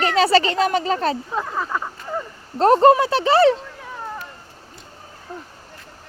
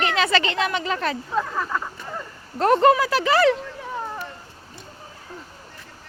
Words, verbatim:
Sige na, sige na, maglakad. Go, go, matagal.